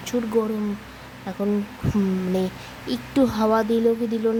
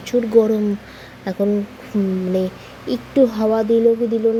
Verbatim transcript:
প্রচুর গরম, এখন মানে একটু হাওয়া দিল কি দিল